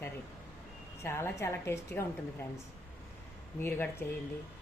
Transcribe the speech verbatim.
Curry చాలా చాలా టేస్టీగా ఉంటుంది ఫ్రెండ్స్. మీరు కూడా చేయండి.